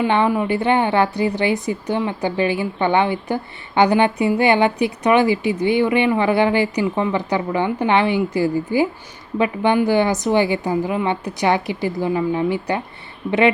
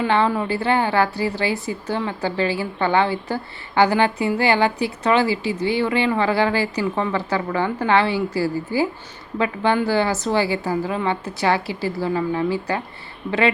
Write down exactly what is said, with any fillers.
ನಾವು ನೋಡಿದ್ರೆ ರಾತ್ರಿದು ರೈಸ್ ಇತ್ತು ಮತ್ತು ಬೆಳಗಿನ ಪಲಾವ್ ಇತ್ತು, ಅದನ್ನು ತಿಂದು ಎಲ್ಲ ತಿಕ್ಕಿ ತೊಳೆದು ಇಟ್ಟಿದ್ವಿ. ಇವ್ರೇನು ಹೊರಗಡೆ ತಿನ್ಕೊಂಬರ್ತಾರೆ ಬಿಡು ಅಂತ ನಾವು ಹಿಂಗೆ ತಿಳಿದಿದ್ವಿ. ಬಟ್ ಬಂದು ಹಸುವಾಗೈತೆ ಅಂದರು. ಮತ್ತು ಚಾಕ್ ಇಟ್ಟಿದ್ಲು ನಮ್ಮ ನಮಿತಾ. ಬ್ರೆಡ್